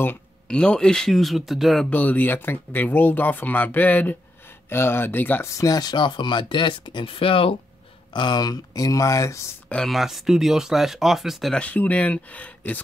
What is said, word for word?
So, no issues with the durability. I think they rolled off of my bed. Uh, they got snatched off of my desk and fell. Um, in my uh, my studio slash office that I shoot in, it's